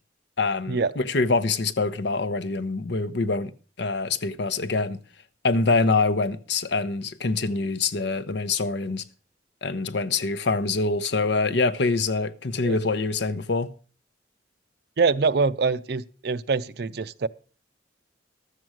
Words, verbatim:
um, yeah. which we've obviously spoken about already, and we, we won't uh, speak about it again. And then I went and continued the, the main story and and went to Farum Azula. So uh, yeah, please uh, continue with what you were saying before. Yeah, no, well, uh, it, it was basically just uh,